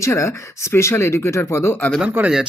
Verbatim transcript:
এছাড়া special educator পদেও আবেদন করা যাচ্ছে।